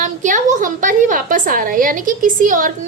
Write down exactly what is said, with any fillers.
काम किया वो हम पर ही वापस आ रहा है, यानी कि किसी और